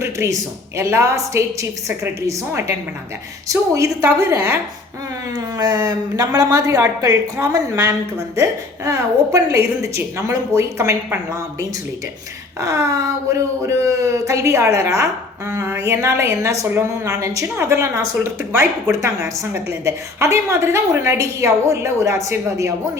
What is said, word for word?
செக்ரட்டரிஸும் எல்லா state chief செக்ரட்டரிஸும் attend பண்ணாங்க. So இது தவிர நம்மளை மாதிரி ஆட்கள் காமன் மேனுக்கு வந்து ஓப்பனில் இருந்துச்சு, நம்மளும் போய் கமெண்ட் பண்ணலாம் அப்படின்னு சொல்லிட்டு. ஒரு ஒரு கல்வியாளராக என்னால் என்ன சொல்லணும்னு நான் நினச்சினோ அதெல்லாம் நான் சொல்கிறதுக்கு வாய்ப்பு கொடுத்தாங்க அரசாங்கத்துலேருந்து. அதே மாதிரி தான் ஒரு நடிகையாவோ இல்லை ஒரு அரசியல்வாதியாவோ